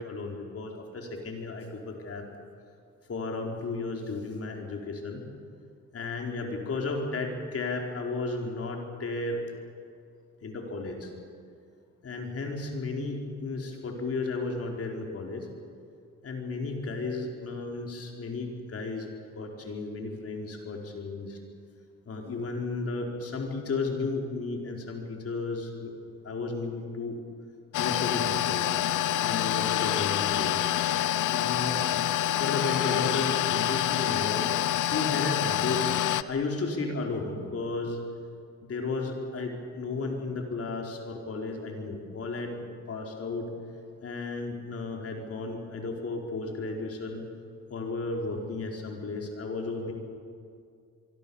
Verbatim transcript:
alone because after second year I took a gap for around two years during my education. And yeah, because of that gap I was not there in the college, and hence many means for two years I was not there in the college. And many guys uh, means many guys got changed, many friends got changed. Uh, even the some teachers knew me and some teachers I was new to most of the teachers and I was also learning too. And for the when there was an English teacher who had an approach, I used to sit alone because there was I no one in the class or college I knew. All had passed out and uh, had gone either for post graduation or were working at some place. I was only